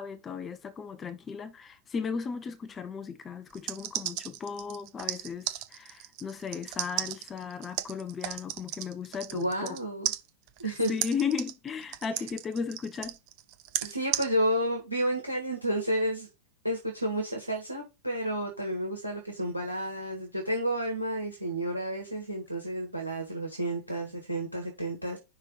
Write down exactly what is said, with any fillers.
todavía está como tranquila. Sí me gusta mucho escuchar música, escucho como con mucho pop, a veces, no sé, salsa, rap colombiano, como que me gusta de todo un poco. Wow. Sí, ¿a ti qué te gusta escuchar? Sí, pues yo vivo en Cali, entonces escucho mucha salsa, pero también me gusta lo que son baladas. Yo tengo alma de señora a veces, y entonces baladas de los ochenta, sesenta, setenta.